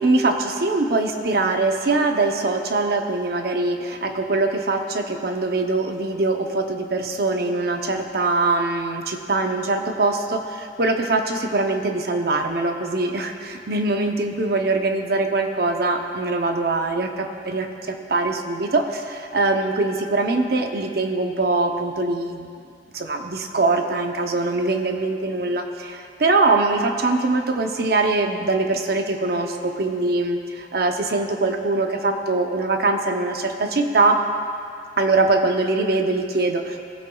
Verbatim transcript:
Mi faccio sì un po' ispirare sia dai social, quindi magari ecco quello che faccio è che quando vedo video o foto di persone in una certa, mhmm, città, in un certo posto, quello che faccio sicuramente è di salvarmelo, così nel momento in cui voglio organizzare qualcosa me lo vado a riacca riacchiappare subito. Ehm, quindi sicuramente li tengo un po' appunto lì, insomma di scorta in caso non mi venga in mente nulla. Però mi faccio anche molto consigliare dalle persone che conosco, quindi eh, se sento qualcuno che ha fatto una vacanza in una certa città, allora poi quando li rivedo gli chiedo